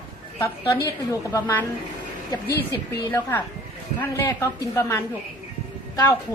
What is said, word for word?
ตอนนี้ก็อยู่กับประมาณเกือบยี่สิบปีแล้วค่ะครั้งแรกก็กินประมาณอยู่เก้าขวด